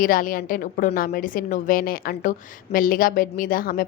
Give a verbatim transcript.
తీరాలి అంటే ఇప్పుడు నా మెడిసిన్ నువ్వేనే అంటూ మెల్లిగా బెడ్ మీద ఆమె